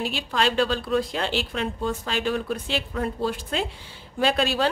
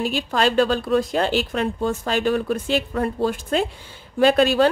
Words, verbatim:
यानी कि five double crochet, एक front post, five double crochet एक फ्रंट पोस्ट से मैं करीबन